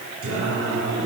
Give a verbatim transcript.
(no speech)